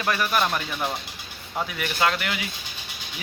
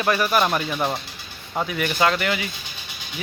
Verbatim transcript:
ਬਾਈ sir ਧਾਰਾ ਮਾਰੀ ਜਾਂਦਾ ਵਾ। ਆ ਤੁਸੀਂ ਵੇਖ ਸਕਦੇ ਹੋ ਜੀ।